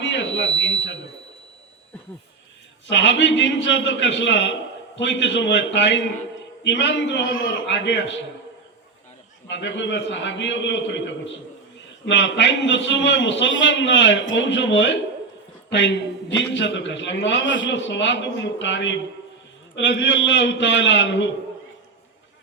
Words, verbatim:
असला दिन साधक साहाबी दिन साधक असला কইতে সময় টাইম ইমান গ্রহণের আগে আসে বাদে কইবা সাহাবী হলেও তৈতা করছে না টাইম দশ সময় মুসলমান নয় ওই সময় টাইম দিন সাধক আসলা নাম আসলো সওয়াদ ইবনে কারিব রাদিয়াল্লাহু তাআলা আনহু